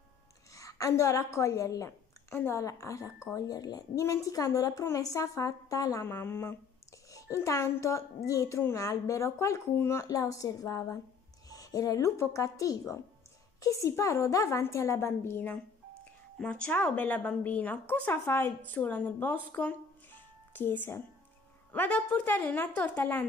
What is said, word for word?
Andò a raccoglierle, andò a raccoglierle, dimenticando la promessa fatta alla mamma. Intanto, dietro un albero, qualcuno la osservava. Era il lupo cattivo, che si parò davanti alla bambina. «Ma ciao, bella bambina, cosa fai sola nel bosco?» chiese. «Vado a portare una torta alla